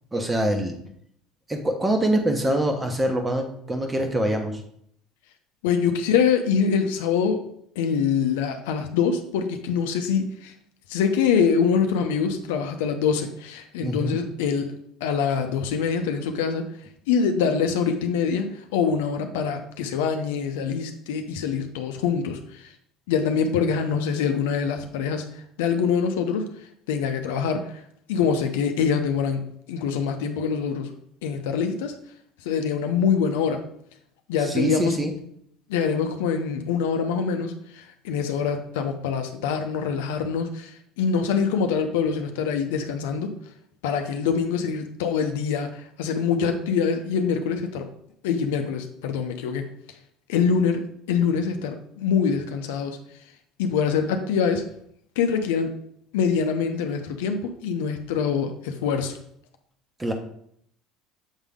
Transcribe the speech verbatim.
O sea, el, eh, cu- ¿cuándo tienes pensado hacerlo? ¿Cuándo, cuándo quieres que vayamos? Bueno, yo quisiera ir el sábado en la- a las dos porque es que no sé si... Sé que uno de nuestros amigos trabaja hasta las doce, entonces Ujú. él a las doce y media estaría en su casa y de- darle esa horita y media o una hora para que se bañe, se aliste y salir todos juntos. Ya también porque ajá, no sé si alguna de las parejas de alguno de nosotros tenga que trabajar. Y como sé que ellas demoran incluso más tiempo que nosotros en estar listas, sería una muy buena hora. Ya Sí, sí, tendríamos, sí. llegaremos como en una hora más o menos. En esa hora estamos para sentarnos, relajarnos y no salir como tal al pueblo, sino estar ahí descansando para que el domingo salir todo el día, hacer muchas actividades y el miércoles estar, y el miércoles, perdón, me equivoqué, el lunes, el lunes estar muy descansados y poder hacer actividades que requieran medianamente nuestro tiempo y nuestro esfuerzo. Cla-